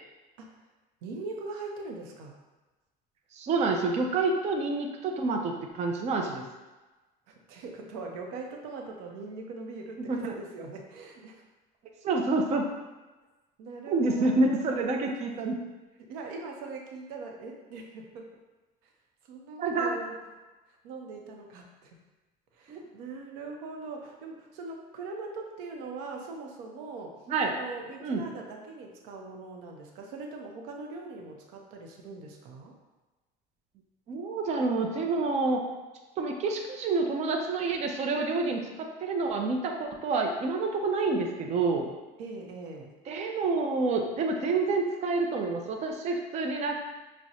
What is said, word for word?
ニンニクが入ってるんですか？そうなんですよ。魚介とニンニクとトマトって感じの味です。っていうことは、魚介とトマトとニンニクのビールってことですよね。そうそうそう。なる変ですよね、それだけ聞いたら。いや、今それ聞いたら、えっていう。そんなことで飲んでいたのかって。なるほど。でも、そのクラマトっていうのは、そもそも、はい。そのミツバーナうん。だけに使うものなんですか？それとも他の料理にも使ったりするんですか？どうだろう。でも、ちょっとメキシコ人の友達の家でそれを料理に使ってるのは見たことは今のところないんですけど、ええ、ええ。でも、でも全然使えると思います。私、普通になん